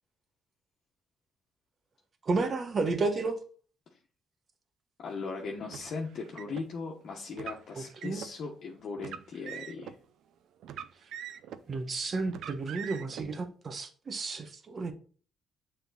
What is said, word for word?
Com'era? Ripetilo. Allora, che non sente prurito, ma si gratta Oddio. spesso e volentieri. Non sente prurito ma si gratta spesso e volentieri.